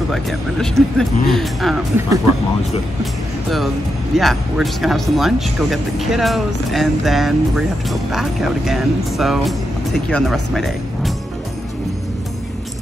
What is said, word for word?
I can't finish anything. Mm. Um, guacamole's good. So yeah, we're just gonna have some lunch, go get the kiddos, and then we're gonna have to go back out again. So I'll take you on the rest of my day.